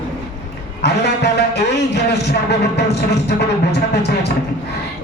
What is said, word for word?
আল্লাহ তাআলা এই যেন সর্ববিদ্যার সৃষ্টি করে বোঝাতে চেয়েছেন।